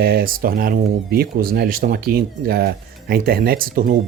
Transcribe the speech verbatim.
é, se tornaram bicos, né? Eles estão aqui, a, a internet se tornou o